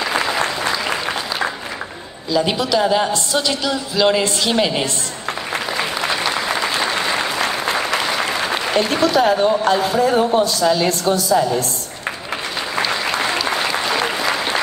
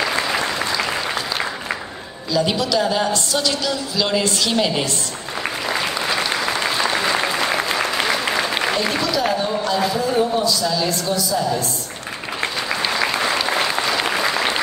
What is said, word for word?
La diputada Xóchitl Flores Jiménez. El diputado Alfredo González González.